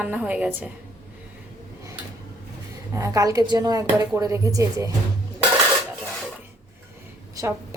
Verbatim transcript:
রান্না হয়ে গেছে, কালকের জন্য একবারে করে রেখেছি। এই যে সব